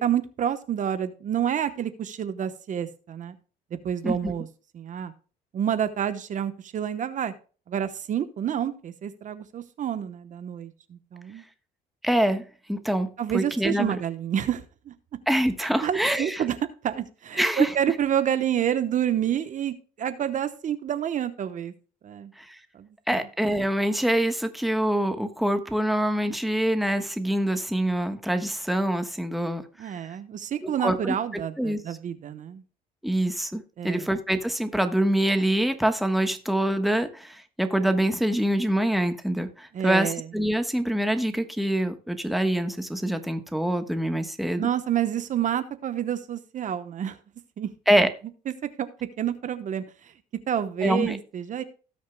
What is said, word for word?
tá muito próximo da hora não é aquele cochilo da siesta, né, depois do Uhum. almoço, assim, ah, uma da tarde tirar um cochilo ainda vai. Agora cinco não, porque aí você estraga o seu sono, né, da noite, então É, então, Talvez eu porque seja na uma ver galinha. É, então. Às cinco da tarde eu quero ir para o meu galinheiro, dormir e acordar às cinco da manhã talvez. É, pode É ser. é, realmente é isso que o o corpo normalmente, né, seguindo, assim, a tradição, assim, do É, o do ciclo corpo, ele natural foi da feito pra da da isso. vida, né. Isso. Ele É. foi feito, assim, pra dormir ali, passar a noite toda e acordar bem cedinho de manhã, entendeu. Então essa É. seria, assim, a primeira dica que eu te daria, não sei se você já tentou dormir mais cedo. Nossa, mas isso mata com a vida social, né, assim, É. esse é que é o pequeno problema, que talvez Realmente. seja